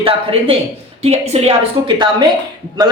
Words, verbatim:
किताब खरीदें, ठीक है। इसलिए आप इसको किताब में मतलब